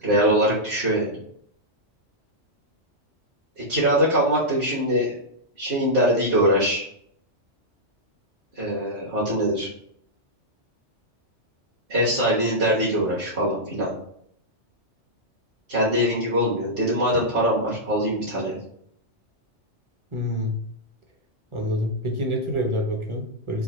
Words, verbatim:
Real olarak düşüyor yani. E, kirada kalmak da şimdi şeyin derdiyle uğraş. E, adı nedir? Ev sahibinin derdiyle uğraş falan filan. Kendi evin gibi olmuyor. Dedim madem param var alayım bir tane ev. Hmm, anladım. Peki ne tür evler bakıyorsun? Böyle